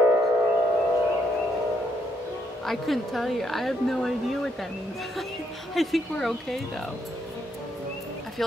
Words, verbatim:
I couldn't tell you. I have no idea what that means. I think we're okay though.